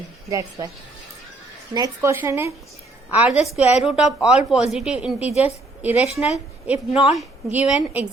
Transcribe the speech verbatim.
That's why. Next question है, are the square root of all positive integers irrational? If not, give an example.